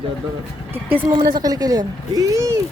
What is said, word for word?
Kiss mo muna sa kilikili yan.